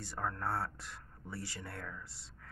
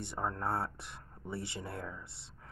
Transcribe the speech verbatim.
These are not Legionnaires.